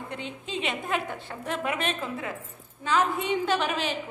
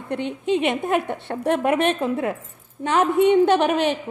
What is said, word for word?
ಸರಿ ಹೀಗೆ ಅಂತ ಹೇಳ್ತಾರೆ. ಶಬ್ದ ಬರಬೇಕು ಅಂದರೆ ನಾಭಿಯಿಂದ ಬರಬೇಕು.